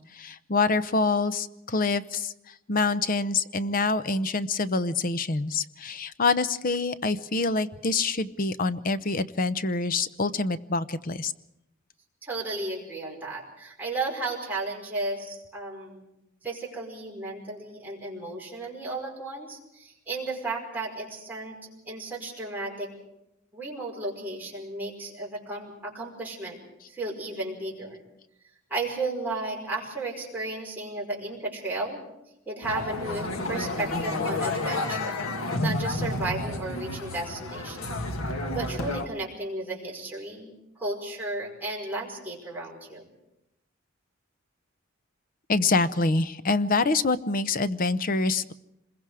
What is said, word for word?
Waterfalls, cliffs, mountains, and now ancient civilizations. Honestly, I feel like this should be on every adventurer's ultimate bucket list. Totally agree on that. I love how challenges um physically, mentally, and emotionally all at once. In the fact that it's sent in such dramatic remote location makes the com- accomplishment feel even bigger. I feel like after experiencing the Inca Trail, you'd have a new perspective on adventure, not just surviving or reaching destination, but truly connecting with the history, culture, and landscape around you. Exactly. And that is what makes adventures